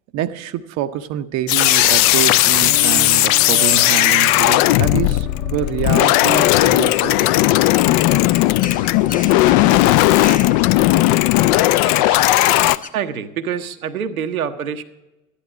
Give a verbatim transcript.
Next should focus on daily uh, patience and uh, problem handling because that is where reality I agree because I believe daily operation